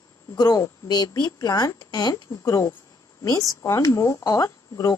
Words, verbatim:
grow. Baby plant and grow means can't move or grow